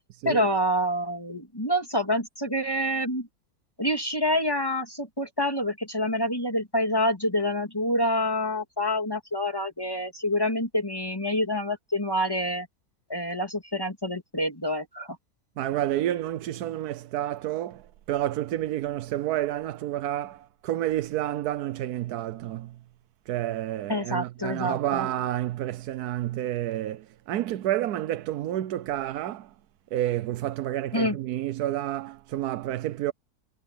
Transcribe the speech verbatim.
Sì. Però non so, penso che riuscirei a sopportarlo perché c'è la meraviglia del paesaggio, della natura, fauna, flora che sicuramente mi, mi aiutano ad attenuare eh, la sofferenza del freddo, ecco. Ma guarda, io non ci sono mai stato, però tutti mi dicono se vuoi la natura, come l'Islanda non c'è nient'altro. Cioè, è una, è Esatto, una esatto. roba impressionante. Anche quella mi hanno detto molto cara, e col fatto magari che è Mm, in isola, insomma, per esempio.